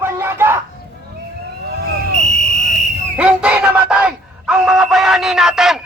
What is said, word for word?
Banyaga! Hindi namatay ang mga bayani natin